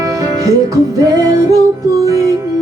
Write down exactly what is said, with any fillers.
He ko vero po